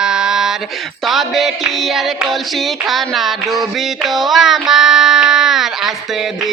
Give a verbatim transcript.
তবে কি আর কলসি খানা ডুবি তো আমার আসতে